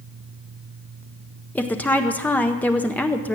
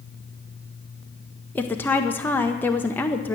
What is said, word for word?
If the tide was high, there was an added thrill.